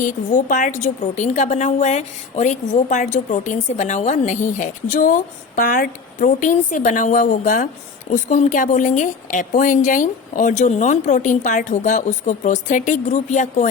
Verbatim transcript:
एक वो पार्ट जो प्रोटीन का बना हुआ है और एक वो पार्ट जो प्रोटीन से बना हुआ नहीं है। जो पार्ट प्रोटीन से बना हुआ होगा उसको हम क्या बोलेंगे, एपो एंजाइम, और जो नॉन प्रोटीन पार्ट होगा उसको प्रोस्थेटिक ग्रुप या को